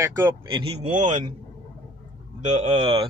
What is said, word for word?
back up and he won the uh